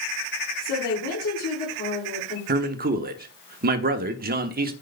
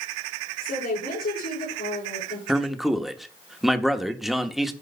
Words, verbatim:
So they went into the parlor and... Herman Coolidge. My brother, John East...